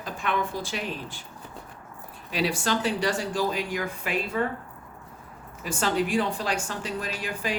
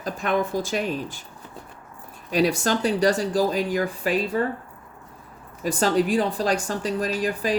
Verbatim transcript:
a powerful change. And if something doesn't go in your favor, if something, if you don't feel like something went in your favor,